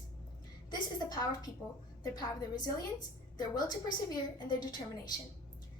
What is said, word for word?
This is the power of people, their power of their resilience, their will to persevere, and their determination.